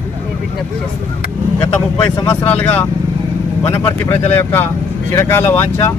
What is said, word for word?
విజ్ఞప్తి చేస్తున్నాను. గత ముప్పై సంవత్సరాలుగా వనపర్తి ప్రజల యొక్క చిరకాల వాంఛ